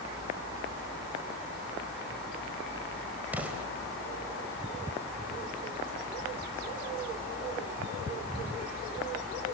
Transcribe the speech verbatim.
(no speech)